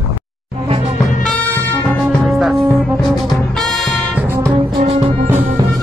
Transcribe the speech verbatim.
Ahí está.